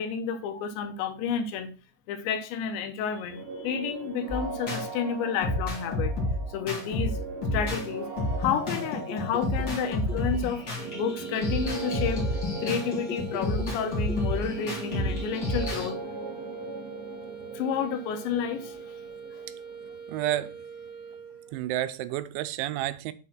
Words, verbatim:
maintaining the focus on comprehension, reflection, and enjoyment, reading becomes a sustainable lifelong habit. So, with these strategies, how can how can the influence of books continue to shape creativity, problem solving, moral reasoning, and intellectual growth throughout a person's lives? Well, that's a good question. I think